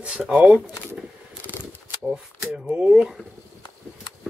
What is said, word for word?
out of the hole